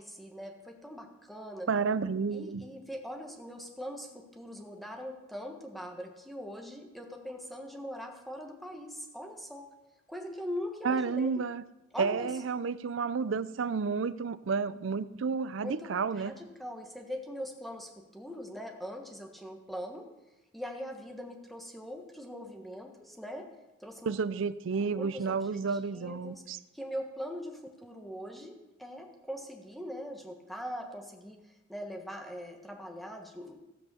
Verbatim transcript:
conheci, né? Foi tão bacana. Maravilha. E, e ver, olha, os meus planos futuros mudaram tanto, Bárbara, que hoje eu tô pensando de morar fora do país. Olha só, coisa que eu nunca imaginei. Caramba, Olha é isso, realmente uma mudança muito, é, muito muito radical, né? radical. E você vê que meus planos futuros, né? Antes eu tinha um plano, e aí a vida me trouxe outros movimentos, né? Trouxe Os objetivos, muitos novos objetivos, horizontes. que meu plano de futuro hoje é conseguir, né, juntar, conseguir, né, levar, é, trabalhar de,